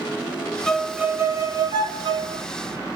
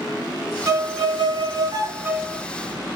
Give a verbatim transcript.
(no speech)